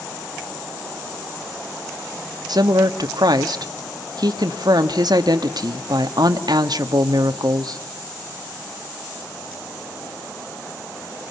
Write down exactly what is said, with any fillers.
Similar to Christ, he confirmed his identity by unanswerable miracles.